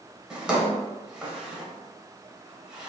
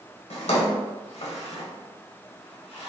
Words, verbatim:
(no speech)